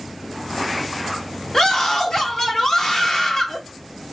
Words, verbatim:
(no speech)